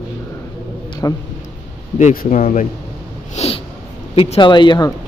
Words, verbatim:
हम देख सका भाई पीछा भाई यहाँ